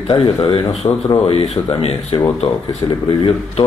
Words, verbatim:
A través de nosotros, y eso también se votó, que se le prohibió todo.